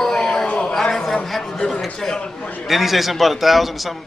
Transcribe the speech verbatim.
I didn't say I'm happy giving a check. Didn't he say something about a thousand or something?